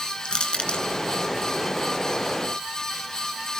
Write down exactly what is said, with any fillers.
(no speech)